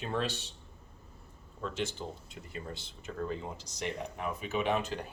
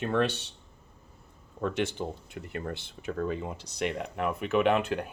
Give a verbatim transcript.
humerus or distal to the humerus, whichever way you want to say that. Now, if we go down to the